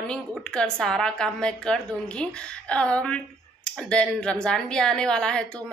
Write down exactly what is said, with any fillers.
Morning उठकर सारा काम मैं कर दूंगी। देन रमज़ान भी आने वाला है तो